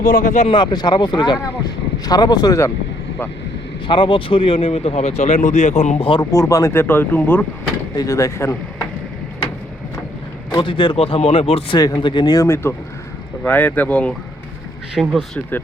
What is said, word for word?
উপলক্ষে যান না আপনি সারা বছরে যান? সারা বছরে যান, বাহ। সারা বছরই অনিয়মিতভাবে চলে। নদী এখন ভরপুর পানিতে টয়টুম্বুর। এই যে দেখেন, অতীতের কথা মনে পড়ছে এখান থেকে নিয়মিত রায়েত এবং সিংহশ্রীতে